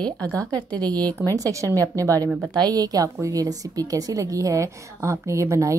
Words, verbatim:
आगाह करते रहिए। कमेंट सेक्शन में अपने बारे में बताइए कि आपको ये रेसिपी कैसी लगी है, आपने ये बनाई